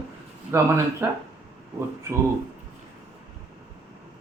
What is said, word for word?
గమనించవచ్చు.